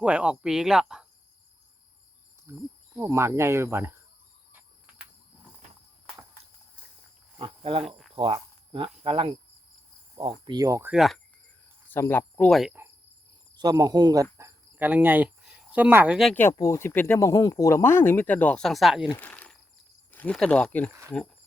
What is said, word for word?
กล้วยออกปีกแล้วโอ้หมากใหญ่เลยบ้านกำลังถอดนะกำลังออกปีออกเครือสำหรับกล้วยส่วนมังหุงกันกำลังใหญ่ส่วนมากก็แก่แก้วปูที่เป็นแต่มังหุงปูละมากนี่มีแต่ดอกสังสะอยู่นี่มีแต่ดอกอยู่นี่